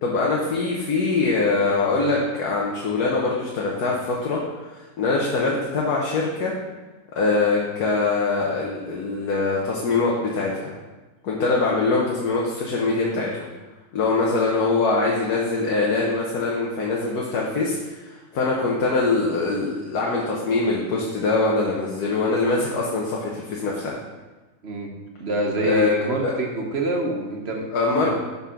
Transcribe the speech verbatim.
طب انا في في آه، هقول لك عن شغلانه برضو اشتغلتها في فتره، ان انا اشتغلت تبع شركه آه، ك ال- التصميمات بتاعتها. كنت انا بعمل لهم تصميمات السوشيال ميديا بتاعتهم. لو مثلا هو عايز ينزل اعلان مثلا فينزل بوست على الفيس، فانا كنت انا ال- ال- اللي اعمل تصميم البوست ده، وانا اللي انزله، وانا اللي ماسك اصلا صفحه الفيس نفسها. مم. ده زي آه، ب- ماركتينج وكده وانت. آه،